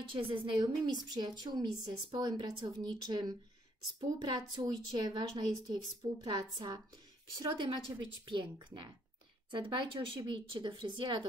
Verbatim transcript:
ze znajomymi, z przyjaciółmi, z zespołem pracowniczym, współpracujcie, ważna jest tutaj współpraca. W środę macie być piękne. Zadbajcie o siebie, idźcie do fryzjera, do